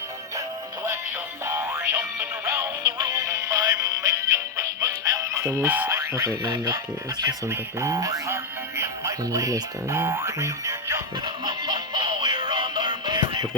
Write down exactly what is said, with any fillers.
Estamos arreglando aquí este Santa Claus, poniéndole esta.